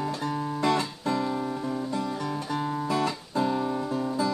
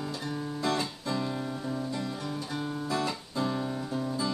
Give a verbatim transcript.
(no speech)